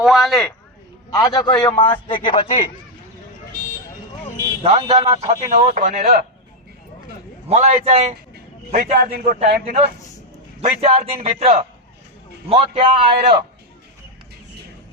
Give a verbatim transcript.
उहाँले आजको यो मास देखेपछि धन जनमा क्षति नहोस् भनेर मलाई चाहिँ दुई चार दिनको टाइम दिनुहोस्। दुई चार दिन भित्र म त्यहाँ आएर